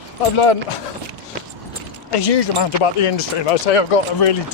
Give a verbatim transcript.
I've learned a huge amount about the industry. Like I say, I've got a really